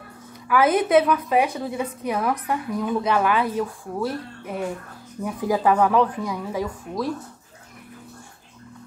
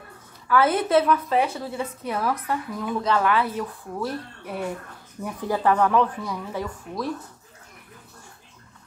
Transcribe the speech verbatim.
Aí teve uma festa do Dia das Crianças, em um lugar lá, e eu fui. É, minha filha estava novinha ainda, eu fui.